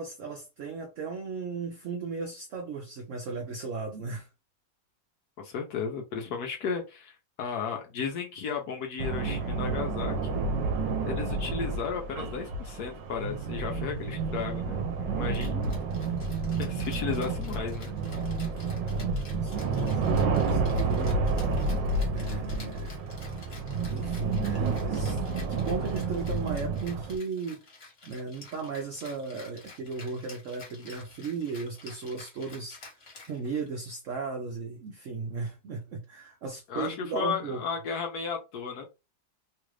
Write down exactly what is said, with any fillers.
elas, elas têm até um fundo meio assustador, se você começa a olhar para esse lado, né? Com certeza. Principalmente porque ah, dizem que a bomba de Hiroshima e Nagasaki, eles utilizaram apenas dez por cento, parece, e já fez aquele estrago, né? Imagina se utilizasse mais, né? Que bom que a gente também está numa época em que, né, não está mais essa, aquele horror que era naquela época de Guerra Fria e as pessoas todas com medo, assustadas, e, enfim, né? As Eu acho coisas que foi mudaram um uma, pouco. uma guerra meio à toa, né?